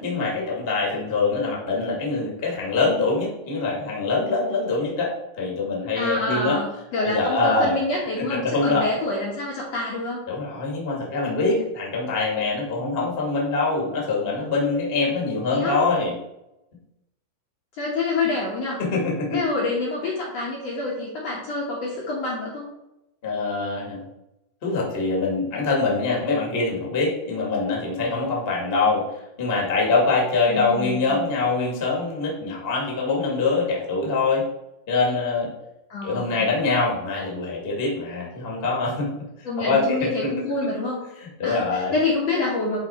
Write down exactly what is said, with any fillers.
Nhưng mà cái trọng tài thường thường á là mặc định là cái người cái thằng lớn tuổi nhất, kiểu là, thằng lớn lớn lớn tuổi nhất đó, thì tụi mình hay À, khuyên nó, ờ, kiểu bây là, giờ ông cụ thông à minh nhất đấy, đúng không? Chứ đúng còn rồi. bé tuổi làm sao mà trọng tài được. Đúng rồi, nhưng mà thật ra mình biết thằng trọng tài này nè nó cũng hổng hổng phân minh đâu, nó thường là nó bênh các em nó nhiều Thế hơn á? thôi. Trời, thế thì hơi đểu nhỉ? Thế hồi đấy nếu mà biết trọng tài như thế rồi thì các bạn chơi có cái sự công bằng nữa không? Ờ, thú thật thì mình bản thân mình á nha, mấy bạn kia thì mình hổng biết, nhưng mà mình á thì mình thấy hổng có công bằng đâu. Nhưng mà tại vì đâu có ai chơi đâu, nguyên Ừm. nhóm nhau, nguyên xóm nít nhỏ chỉ có bốn năm đứa trạc tuổi thôi, cho nên, ơ, Ờ. kiểu, hôm nay đánh nhau, mai lùi về chơi tiếp mà, chứ hông có Công hông nhận có nói chung như thế cũng vui mà, đúng không? đúng rồi. Thế thì không biết là hồi mà